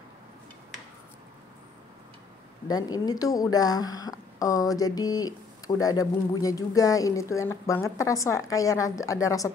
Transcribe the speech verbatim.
Dan ini tuh udah uh, jadi udah ada bumbunya juga. Ini tuh enak banget, terasa kayak ada rasa